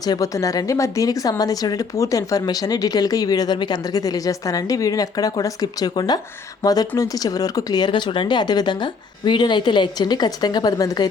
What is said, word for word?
చేయబోతున్నారండి. మరి దీనికి సంబంధించినటువంటి పూర్తి ఇన్ఫర్మేషన్ డీటెయిల్గా ఈ వీడియో ద్వారా మీకు అందరికీ తెలియజేస్తానండి. వీడియోని ఎక్కడా కూడా స్కిప్ చేయకుండా మొదటి నుంచి చివరి వరకు క్లియర్గా చూడండి. అదేవిధంగా వీడియోని అయితే లైక్ చేయండి. ఖచ్చితంగా పది మందికి